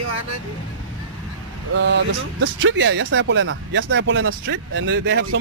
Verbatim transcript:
Uh, the, the street, yeah, Yasnaya Polena. Yasnaya Polena street, and they have some